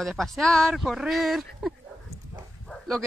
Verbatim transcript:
De pasear, correr, lo que